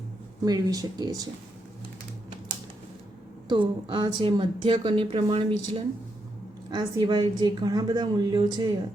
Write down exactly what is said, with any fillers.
મેળવી શકીએ છીએ. તો આ છે મધ્યક અને પ્રમાણ વિચલન. આ સિવાય જે ઘણા બધા મૂલ્યો છે